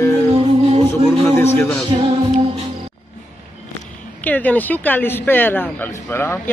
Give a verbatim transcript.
όσο μπορούμε να διασκεδάζουμε. Κύριε Διονυσίου, καλησπέρα. Καλησπέρα.